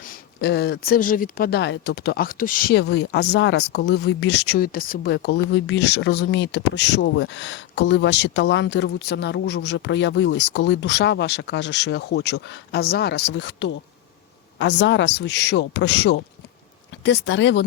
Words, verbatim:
це вже відпадає. Тобто, а хто ще ви? А зараз, коли ви більш чуєте себе, коли ви більш розумієте, про що ви, коли ваші таланти рвуться наружу, вже проявились, коли душа ваша каже, що я хочу, а зараз ви хто? А зараз ви що? Про що? Те старе, воно